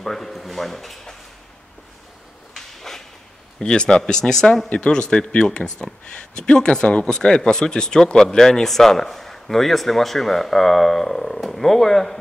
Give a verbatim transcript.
Обратите внимание. Есть надпись Nissan и тоже стоит Pilkington. Pilkington выпускает, по сути, стекла для Nissan. Но если машина э, новая,